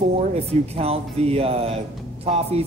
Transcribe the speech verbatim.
Four if you count the uh, coffee